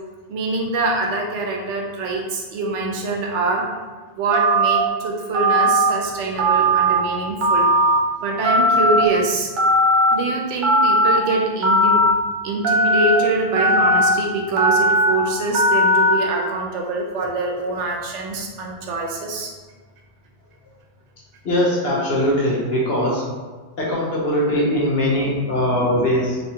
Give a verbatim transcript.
meaning the other character traits you mentioned are what make truthfulness sustainable and meaningful. But I'm curious, do you think people get intim- intimidated by honesty because it forces them to be accountable for their own actions and choices? Yes, absolutely. Because accountability in many uh, ways